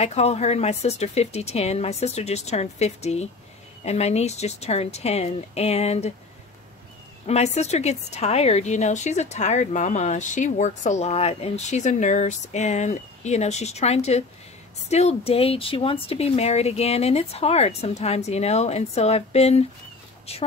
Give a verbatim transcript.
I call her and my sister fifty ten. My sister just turned fifty, and my niece just turned ten. And my sister gets tired, you know. She's a tired mama. She works a lot, and she's a nurse, and, you know, she's trying to still date. She wants to be married again, and it's hard sometimes, you know. And so I've been